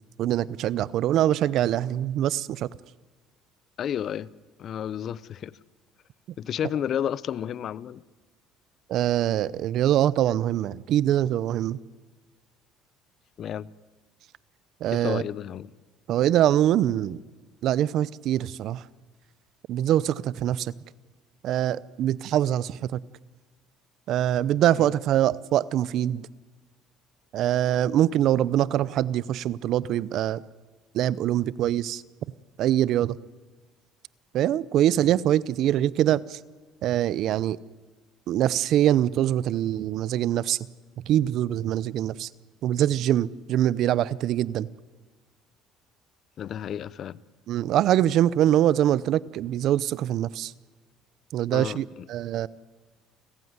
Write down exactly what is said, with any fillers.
المفروض انك بتشجع كوره، ولا بشجع الاهلي بس مش اكتر. ايوه ايوه، آه بالظبط كده. انت شايف ان الرياضه اصلا مهمه عموما؟ آه الرياضه اه طبعا مهمه، اكيد لازم تبقى مهمه. اشمعنى؟ ايه آه فوائدها يا عم؟ فوائدها عموما، لا ليها فوائد كتير الصراحه. بتزود ثقتك في نفسك، آه بتحافظ على صحتك، آه بتضيع في وقتك في في وقت مفيد. آه ممكن لو ربنا كرم حد يخش بطولات ويبقى لاعب أولمبي كويس في أي رياضة، فهي كويسة ليها فوائد كتير غير كده. آه يعني نفسيا بتظبط المزاج النفسي، أكيد بتظبط المزاج النفسي، وبالذات الجيم الجيم بيلعب على الحتة دي جدا. لا، ده حقيقه فعلا. مم، أحلى حاجة في الجيم كمان إن هو زي ما قلت لك بيزود الثقة في النفس، وده اه. شيء آه